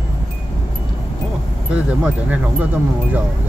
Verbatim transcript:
哦，这是怎么整的？龙哥这么有。